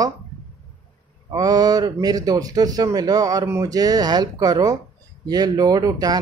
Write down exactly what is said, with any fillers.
और मेरे दोस्तों से मिलो और मुझे हेल्प करो ये लोड उठाने